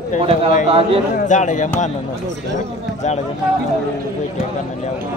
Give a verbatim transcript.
त्याच्यामुळे झाडाच्या मानानं झाडाच्या मानानं बैठक करण्याला